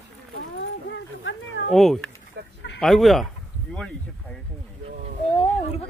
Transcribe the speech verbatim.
아, 그냥 똑같네요. 오, 아이고야. 유월 이십사일 생일. 오, 우리보다